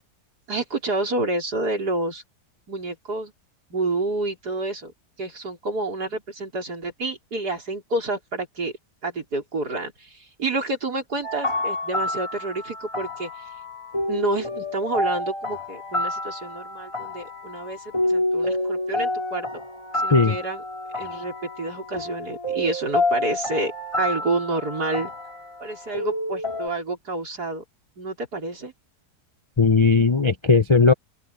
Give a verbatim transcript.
¿Has escuchado sobre eso de los muñecos vudú y todo eso? Que son como una representación de ti y le hacen cosas para que a ti te ocurran. Y lo que tú me cuentas es demasiado terrorífico porque no es- no estamos hablando como que de una situación normal donde una vez se presentó un escorpión en tu cuarto, sino que Sí. eran en repetidas ocasiones y eso no parece algo normal, parece algo puesto, algo causado. ¿No te parece? Y es que eso es lo